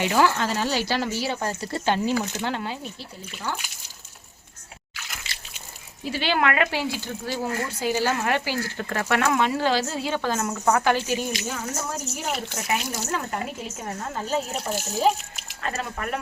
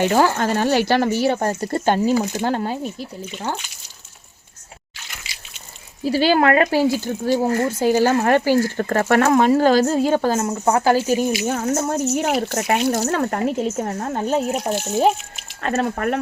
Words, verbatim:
ஆகிடும். அதனால் லைட்டாக நம்ம ஈரப்பதத்துக்கு தண்ணி மட்டும்தான் நம்ம இன்றைக்கி தெளிக்கிறோம். இதுவே மழை பெஞ்சிட்ருக்குது, உங்கள் ஊர் சைடெல்லாம் மழை பெஞ்சிட்ருக்கிறப்பனா மண்ணில் வந்து ஈரப்பதம் நமக்கு பார்த்தாலே தெரியும் இல்லையா, அந்த மாதிரி ஈரம் இருக்கிற டைமில் வந்து நம்ம தண்ணி தெளிக்க வேண்டாம். நல்ல ஈரப்பதத்துலேயே அதை நம்ம பள்ளம்